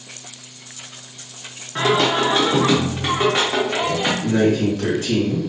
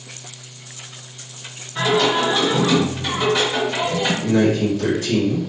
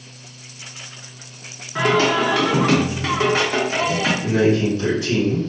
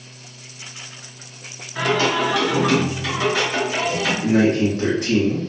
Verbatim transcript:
nineteen thirteen